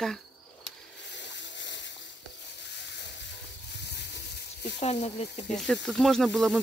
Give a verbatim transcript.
Да. Специально для тебя. Если тут можно было бы